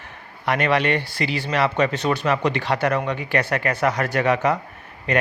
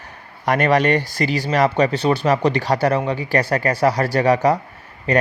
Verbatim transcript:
आने वाले सीरीज़ में आपको एपिसोड्स में आपको दिखाता रहूँगा कि कैसा कैसा हर जगह का